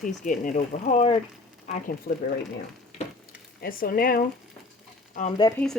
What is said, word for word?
he's getting it over hard, I can flip it right now. And so now, um, that piece of